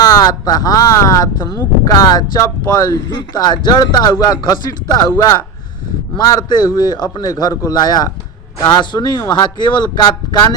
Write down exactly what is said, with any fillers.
हाथ हाथ मुक्का चप्पल जूता जड़ता हुआ घसीटता हुआ मारते हुए अपने घर को लाया। कहा सुनी वहाँ केवल का, काने